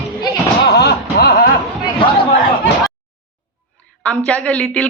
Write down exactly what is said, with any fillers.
आमच्या गल्लीतील